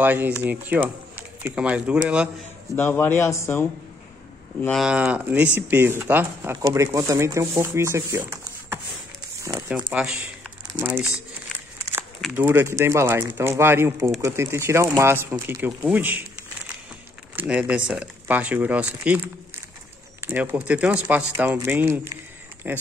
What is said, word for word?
A embalagenzinha aqui, ó, fica mais dura, ela dá uma variação na, nesse peso, tá? A Cobrecon também tem um pouco isso aqui, ó. Ela tem uma parte mais dura aqui da embalagem, então varia um pouco. Eu tentei tirar o máximo aqui que eu pude, né, dessa parte grossa aqui. Eu cortei até umas partes que estavam bem